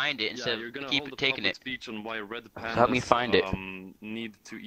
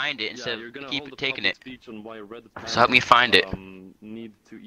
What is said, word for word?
find it instead yeah, of keep taking it. So help me find it. Um, need to